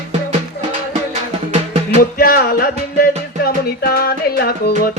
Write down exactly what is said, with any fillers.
Mutyala Dinde తీసుకముని తానెల్లకు